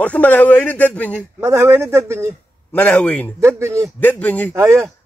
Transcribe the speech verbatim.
horta madaxweyne dad binyi madaxweyne dad binyi madaxweyne dad binyi dad binyi haya